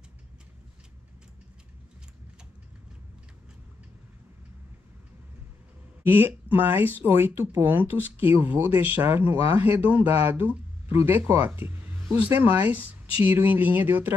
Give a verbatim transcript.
E mais oito pontos que eu vou deixar no arredondado para o decote. Os demais, tiro em linha de outra